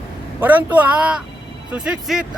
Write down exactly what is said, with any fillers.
परंतु हा सुशिक्षित